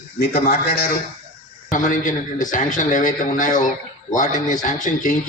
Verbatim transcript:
మీతో మాట్లాడారు. సంబంధించినటువంటి శాంక్షన్లు ఏవైతే ఉన్నాయో వాటిని శాంక్షన్ చేయించి